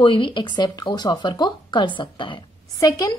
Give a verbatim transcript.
कोई भी एक्सेप्ट उस ऑफर को कर सकता है। सेकेंड,